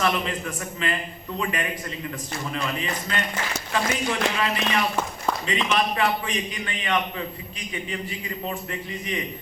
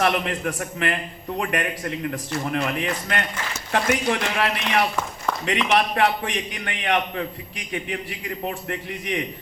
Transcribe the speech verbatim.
सालों में, इस दशक में, तो वो डायरेक्ट सेलिंग इंडस्ट्री होने वाली है। इसमें कभी कोई जगह नहीं है। आप मेरी बात पे आपको यकीन नहीं है, आप फिक्की केपीएमजी की रिपोर्ट्स देख लीजिए।